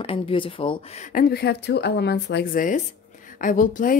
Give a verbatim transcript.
and beautiful. And we have two elements like this. I will place